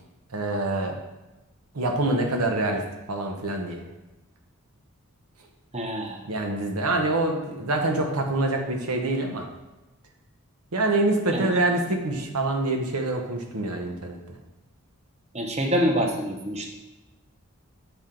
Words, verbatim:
Ee, yapımı ne kadar realistik falan filan diye. He. Yani dizide. Yani o zaten çok takılacak bir şey değil ama. Yani nispeten yani, realistikmiş falan diye bir şeyler okumuştum yani internette. Yani şeyden mi bahsediyorsun işte?